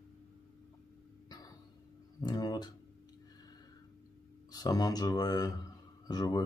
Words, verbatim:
Вот. Сама живая, живой